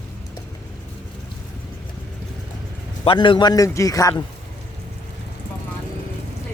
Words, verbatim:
วันหนึ่งวันหนึ่งกี่คัน